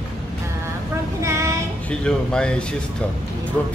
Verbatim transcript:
Uh, from Penang. She's uh, my sister. From